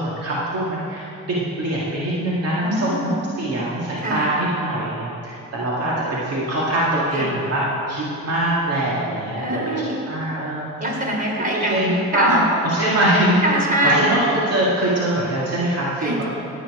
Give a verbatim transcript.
ส่วนคำพูดมันบิดเปลี่ยนไปนิดหนึ่งนะ น้ำทรงน้ำเสียง สายค่ตาะ นิดหน่อย อะไรเงี้ย แต่เราก็อาจจะเป็นฟีลเข้าข้างตัวเอคง่ะ แบบว่าคิดมากแหละ อะไรเงี้ย อา อย่าไปคิดมาก เออ ลักษณะคล้าย ๆ กัน เกรงเปค่ล่า ะ อ๋อ ใช่ไหม? ค่ะ ใชอ๋อ แสดงว่า่ เคยเจอ เคยเจอเหมือนกันใช่ไหมคะ? ฟีลแบบ